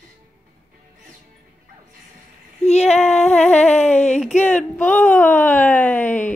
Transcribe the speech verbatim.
Yay! Good boy!